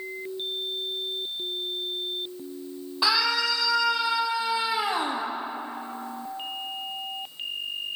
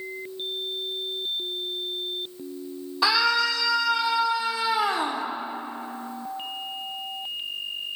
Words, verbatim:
(no speech)